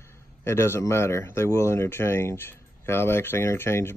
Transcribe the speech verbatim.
it doesn't matter. They will interchange. I've actually interchanged